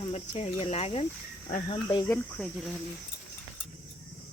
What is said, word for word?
हमर चाहिए लागल और हम बैगन खोज रही।